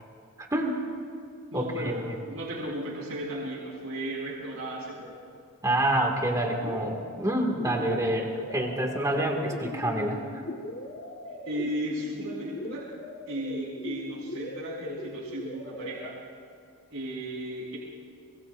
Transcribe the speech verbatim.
Ok. No, no te preocupes, no se ve tan bien, no fue restaurada hace poco. Ah, ok, dale, como... mm, dale, breve. Ok, entonces más bien explícamela. Es una película eh, que nos centra en la situación de una pareja eh,